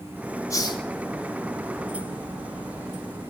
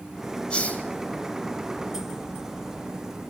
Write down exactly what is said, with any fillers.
(no speech)